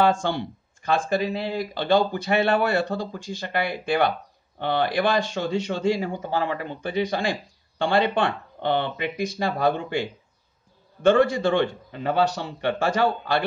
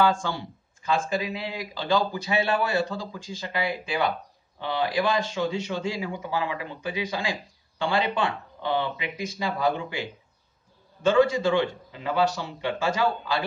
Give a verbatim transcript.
સમ ખાસ કરીને અગાઉ પૂછાયેલા હોય અથવા તો પૂછી શકાય તેવા એવા શોધી શોધીને હું તમારા માટે મૂકતો જઈશ અને તમારે પણ પ્રેક્ટિસના ભાગરૂપે દરરોજે દરરોજ નવા સમ કરતા જાઓ. આગલા